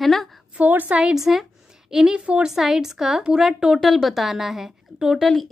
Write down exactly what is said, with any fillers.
है ना, four sides हैं, इन्हीं फोर साइड्स का पूरा टोटल बताना है। टोटल